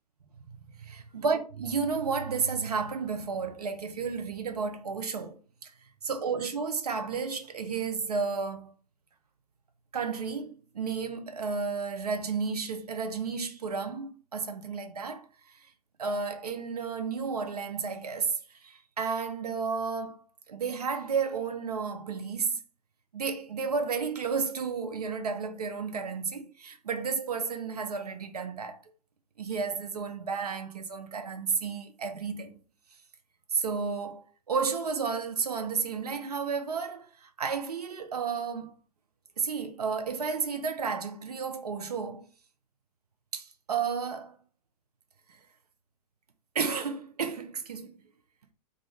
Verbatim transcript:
But you know what? This has happened before. Like, if you'll read about Osho. So, Osho established his uh, country name uh, Rajneesh, Rajneeshpuram or something like that uh, in uh, New Orleans, I guess. And uh, they had their own uh, police. They they were very close to you know develop their own currency, but this person has already done that. He has his own bank, his own currency, everything. So Osho was also on the same line. However, I feel um, see uh, if I'll see the trajectory of Osho, uh, excuse me.